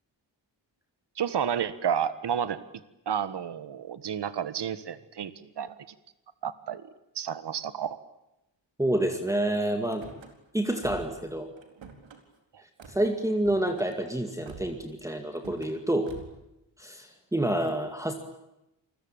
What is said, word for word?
翔さんは何か今までのい、あのー、人中で人生の転機みたいな出来事とかってあったりされましたか？そうですね。まあ、いくつかあるんですけど、最近のなんかやっぱ人生の転機みたいなところで言うと、今、は